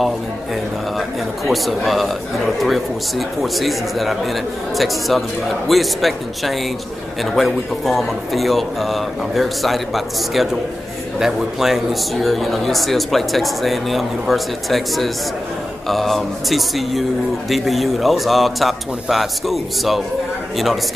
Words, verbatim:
In, in, uh, in the course of uh, you know three or four, se four seasons that I've been at Texas Southern, but we're expecting change in the way that we perform on the field. Uh, I'm very excited about the schedule that we're playing this year. You know, you'll see us play Texas A and M, University of Texas, um, T C U, D B U. Those are all top twenty-five schools. So, you know, the